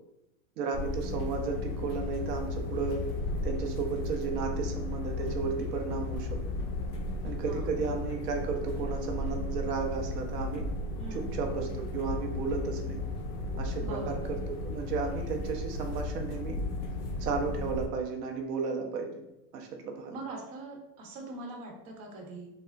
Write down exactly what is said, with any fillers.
जर आम्ही तो संवाद जर टिकवला नाही तर आमचं पुढं त्यांच्यासोबतचं जे नातेसंबंध त्याच्यावरती परिणाम होऊ शकतो. आणि कधी कधी आम्ही काय करतो, कोणाच्या मनात जर राग असला तर आम्ही चुपचाप असतो किंवा आम्ही बोलतच नाही, असे प्रकार करतो. म्हणजे आम्ही त्यांच्याशी संभाषण नेहमी चालू ठेवायला पाहिजे आणि बोलायला पाहिजे, अशातला भाग. मग असं असं तुम्हाला वाटतं का कधी